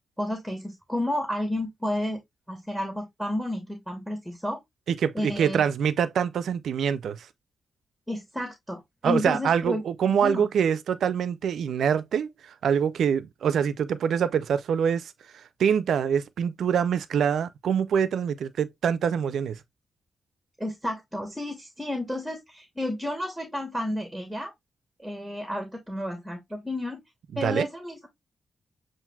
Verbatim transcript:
cosas que dices: "¿Cómo alguien puede hacer algo tan bonito y tan preciso?". Y que y que Eh transmita tantos sentimientos. Exacto. O sea, Entonces, algo pues o como algo claro. que es totalmente inerte, algo que, o sea, si tú te pones a pensar, solo es tinta, es pintura mezclada, ¿cómo puede transmitirte tantas emociones? Exacto. Sí, sí, sí. Entonces, eh, yo no soy tan fan de ella, eh, ahorita tú me vas a dar tu opinión, pero de Dale. esa misma